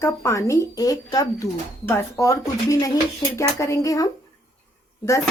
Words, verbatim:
Cup पानी, एक cup दूध, बस और कुछ भी नहीं। फिर क्या करेंगे हम, दस